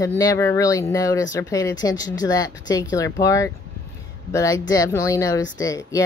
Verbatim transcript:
I've never really noticed or paid attention to that particular part, but I definitely noticed it. Yeah.